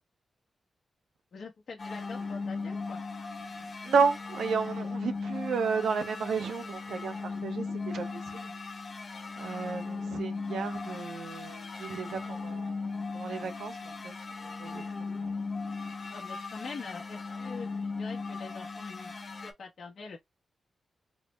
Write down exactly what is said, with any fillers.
Vous faites des vacances dans ta ville, quoi? Non, et on ne vit plus euh, dans la même région, donc la garde partagée, c'était pas possible. Euh, donc c'est une garde, euh, il les a pendant, pendant les vacances, en fait. Ah, mais quand même, est-ce que tu dirais que les enfants d'une culture paternelle